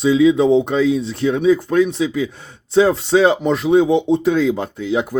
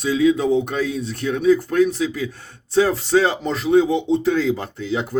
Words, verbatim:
Селідово, український гірник, в принципі, це все можливо утримати, як ви